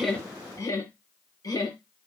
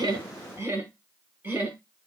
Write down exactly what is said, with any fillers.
(no speech)